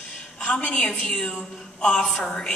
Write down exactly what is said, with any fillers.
How many of you offer